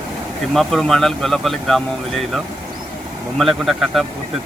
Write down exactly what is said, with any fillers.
తిమ్మాపూర్ మండల్ గొల్లపల్లి గ్రామం విలేజ్లో బొమ్మలకుంట కట్ట పూర్తి